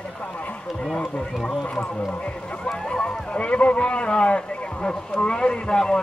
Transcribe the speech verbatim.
Wonderful, wonderful. Abel Barnhart just shredding that one.